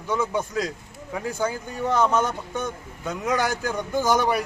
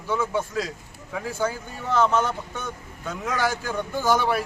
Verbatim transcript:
आंदोलक बसले त्यांनी सांगितलं की आम्हाला फक्त धनगड आहे ते रद्द झालं पाहिजे.